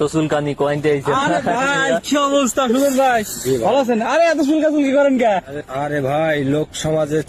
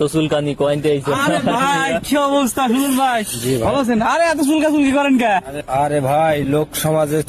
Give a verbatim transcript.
তো চুলকানি কয়েনতে আইছে ভাই, কি অবস্থা সুজন ভাই? ভালো আছেন? আরে এত চুলকা চুলকি করেন কে? আরে ভাই লোক সমাজে